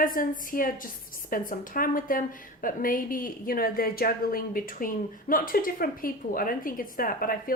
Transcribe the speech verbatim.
presence here, just spend some time with them. But maybe, you know, they're juggling between not two different people. I don't think it's that, but I feel